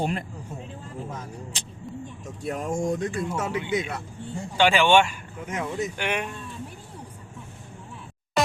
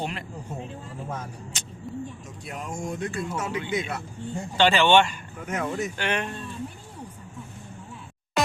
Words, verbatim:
ผมเนี่ยโอ้โหอนุบาลโตเกียวโอ้โหนึกถึงตอนเด็กๆอ่ะต่อแถววะต่อแถวดิเออ